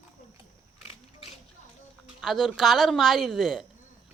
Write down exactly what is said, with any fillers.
அது ஒரு கலர் மாறிடுது.